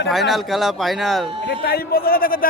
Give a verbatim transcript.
final খেলা final time বদলে দেখো